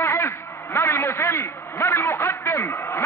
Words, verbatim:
من المذل؟ من المقدم؟